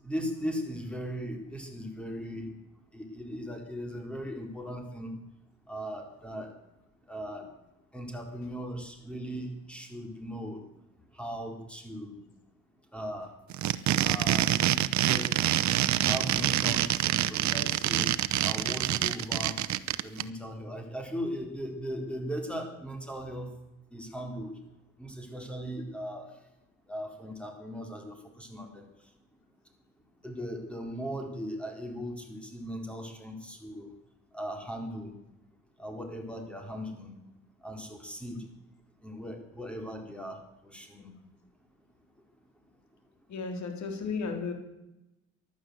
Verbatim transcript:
this this is very this is very it, it is a, it is a very important thing uh, that uh, entrepreneurs really should know how to uh, uh, get how to uh, watch over the mental health. I, I feel it, the, the, the better mental health is handled, most especially uh, uh, for entrepreneurs as we're focusing on them, the the more they are able to receive mental strength to uh, handle uh, whatever they are handling and succeed in where, whatever they are pursuing. Yes, I totally agree.